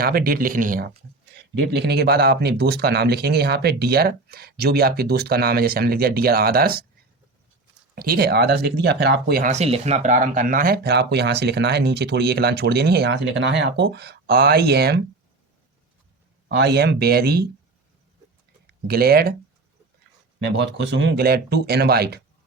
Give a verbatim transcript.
यहाँ पे डेट लिखनी है आपको। डेट लिखने के बाद आप अपने दोस्त का नाम लिखेंगे यहाँ पे, डियर, जो भी आपके दोस्त का नाम है, जैसे हमने लिख दिया डियर आदर्श, ठीक है, आदर्श लिख दिया। फिर आपको यहाँ से लिखना प्रारंभ करना है। फिर आपको यहाँ से लिखना है, नीचे थोड़ी एक लाइन छोड़ देनी है, यहाँ से लिखना है आपको I am I am very glad, मैं बहुत खुश हूँ, ग्लैड टू इनवाइट,